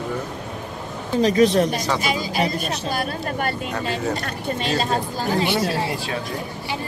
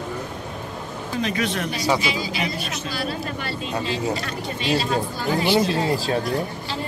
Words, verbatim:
Ne güzel. Satılır. Əl uşaqların və valideynlərin köməyi ilə hazırlanan. Bunun bir neçədir?